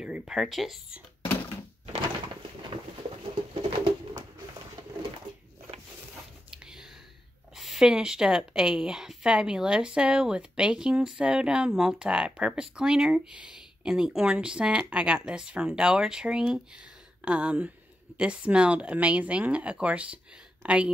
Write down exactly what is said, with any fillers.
repurchase. Finished up a Fabuloso with baking soda multi-purpose cleaner in the orange scent. I got this from Dollar Tree. Um, this smelled amazing. Of course, I